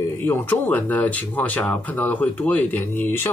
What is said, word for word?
用中文的情况下碰到的会多一点。你像